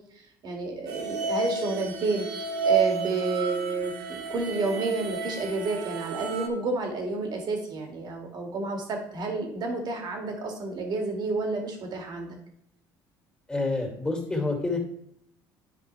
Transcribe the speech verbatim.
يعني هل الشغلانتين آآ ب كل يوميًا ما فيش أجازات، يعني على الأقل يوم الجمعة ال اليوم الأساسي يعني أو أو جمعة وسبت، هل ده متاح عندك أصلًا الإجازة دي والّا مش متاحة عندك؟ آآ بُصّي، هو كده